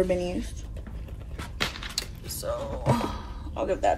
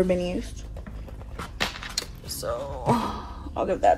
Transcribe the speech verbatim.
been used. So I'll give that